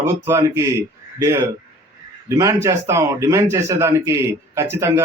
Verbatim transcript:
ప్రభుత్వానికి డిమాండ్ చేస్తాం. డిమాండ్ చేసేదానికి ఖచ్చితంగా